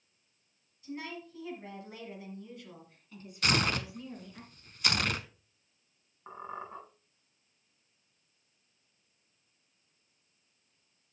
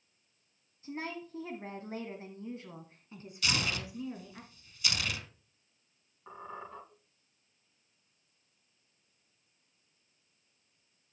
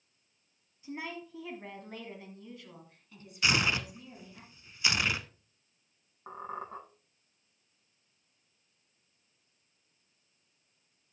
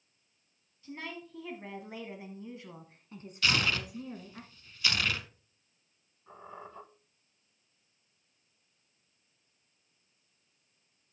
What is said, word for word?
Tonight he had read later than usual, and his father was nearly at